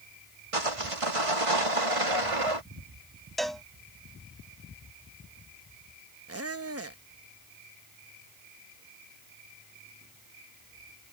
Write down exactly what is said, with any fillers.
(no speech)